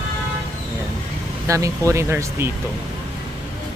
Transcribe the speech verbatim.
Ayan. Daming foreigners dito.